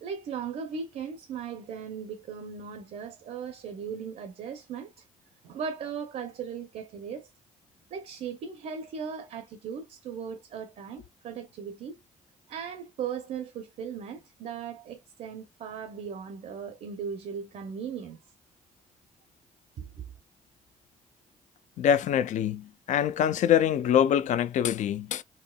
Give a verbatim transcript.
Like longer weekends might then become not just a scheduling adjustment, but a cultural catalyst, like shaping healthier attitudes towards a time, productivity, and personal fulfillment that extend far beyond uh, individual convenience. Definitely. And considering global connectivity,